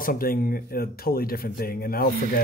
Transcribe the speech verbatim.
something a totally different thing, and I'll forget.